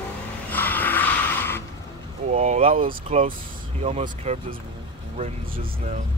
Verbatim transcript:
Whoa, that was close. He almost curved his rims just now.